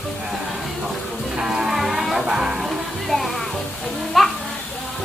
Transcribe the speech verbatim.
ขอบคุณค่ะบ๊ายบาย